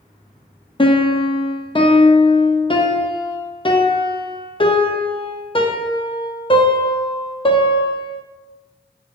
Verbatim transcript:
(no speech)